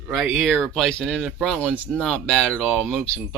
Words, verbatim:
right here, replacing it. The front one's not bad at all. Move some